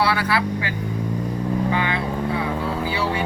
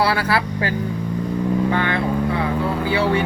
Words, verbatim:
นะครับเป็นปลายของตัวเรียววิน